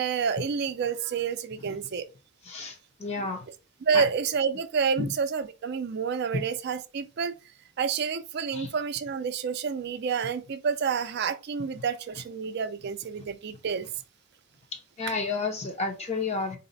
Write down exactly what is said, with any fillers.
uh, illegal sales, we can say. Yeah. I- The cyber crimes also are becoming more nowadays as people are sharing full information on the social media and people are hacking with that social media, we can say, with the details. Yeah, yours actually are